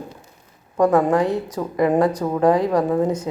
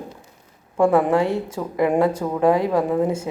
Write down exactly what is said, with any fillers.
അപ്പോൾ നന്നായി ചു എണ്ണ ചൂടായി വന്നതിന് ശേഷം